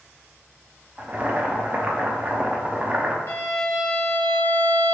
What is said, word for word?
(no speech)